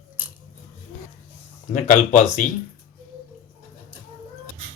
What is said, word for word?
கொஞ்சம் கல்பாசி,